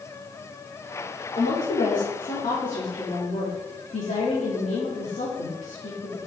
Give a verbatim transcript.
Amongst the rest, some officers of the law were, desiring in the name of the Sultan to speak with